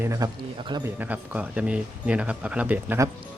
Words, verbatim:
นะครับมีอัคระเบสนะครับก็จะมีเนี่ยนะครับอัคระเบสนะครับ